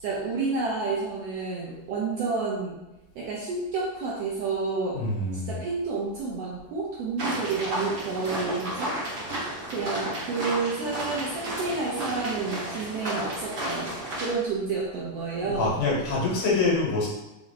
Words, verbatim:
진짜 우리나라에서는 완전 약간 신격화돼서 진짜 음. 팬도 엄청 많고 돈도 되게 많이 벌어서 그냥 그 사람을 상대할 사람은 국내에 없었던 그런 존재였던 거예요. 아, 그냥 가족 세계로 뭐